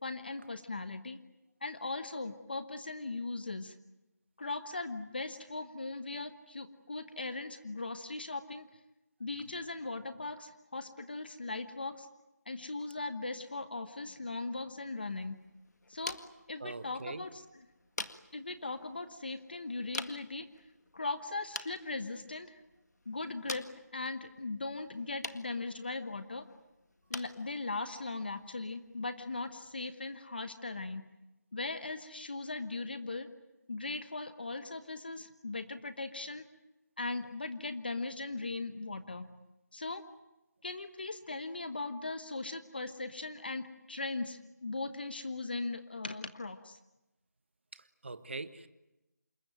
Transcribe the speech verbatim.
fun and personality, and also purpose and uses. Crocs are best for home wear, cu- quick errands, grocery shopping, beaches and water parks, hospitals, light walks, and shoes are best for office, long walks, and running. So, if we talk Okay. about if we talk about safety and durability, Crocs are slip resistant, good grip, and don't get damaged by water. L- They last long actually, but not safe in harsh terrain. Whereas shoes are durable, great for all surfaces, better protection, and but get damaged in rain water. So, can you please tell me about the social perception and trends both in shoes and uh, Crocs? Okay.